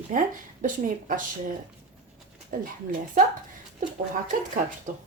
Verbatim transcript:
باش ما يبقاش اللحم لاصق. تبقوا هكا تكرفطوا.